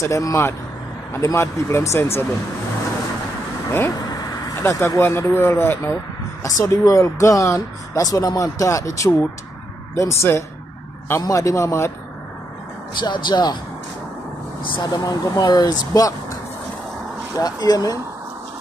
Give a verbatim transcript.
Say them mad. And the mad people them sensible. Eh? And that's going on in the world right now. I saw the world gone. That's when a man talk the truth. Them say, I'm mad, I'm mad. Jaja. Sodom and Gomorrah is back. You hear me?